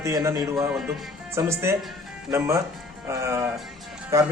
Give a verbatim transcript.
ನೀಡುವ ಒಂದು ಸಂಸ್ಥೆ ನಮ್ಮ